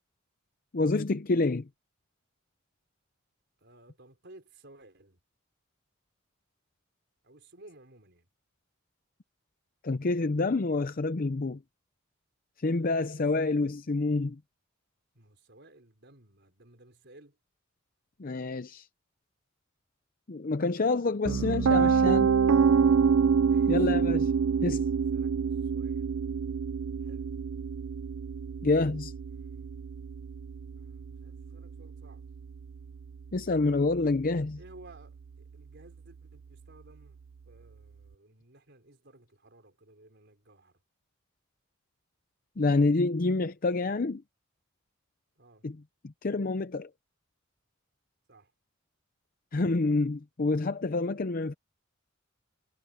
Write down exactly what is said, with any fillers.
وظيفة الكلى ايه؟ آه، تنقية السوائل أو السموم عموما يعني. تنقية الدم وإخراج البول. فين بقى السوائل والسموم؟ ما هو السوائل الدم، الدم ده مش سائل. ماشي، ما كانش قصدك بس ماشي يا مشان. يلا يا باشا اسم. أسألك سؤال حلو. جاهز. مم. مش عايز أسألك سؤال صعب. اسأل، ما انا بقول لك جاهز. إيه هو الجهاز اللي بيستخدم في إن إحنا نقيس درجة الحرارة وكده بما إن الجو حر؟ يعني دي دي محتاجة يعني اه الترمومتر. صح. وبيتحط في أماكن ما